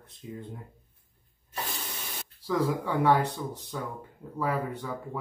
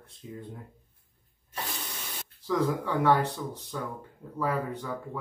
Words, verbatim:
Excuse me. This is a, a nice little soap. It lathers up well.